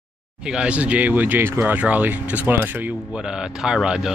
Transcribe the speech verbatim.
Hey guys, this is Jay with Jay's Garage Raleigh. Just want to show you what a tie rod does.